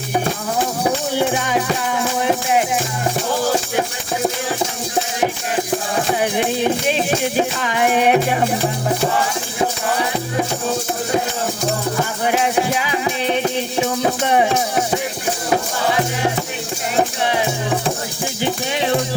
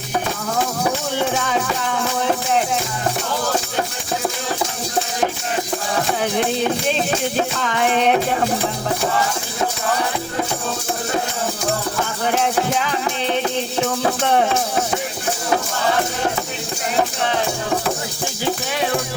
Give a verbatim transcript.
फूल राजा हो सगरी दृष्टि दिखाए जब अब रक्षा मेरी तुम कर